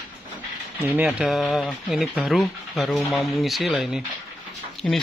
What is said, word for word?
Ini ada, ini baru baru mau mengisi lah ini. Ini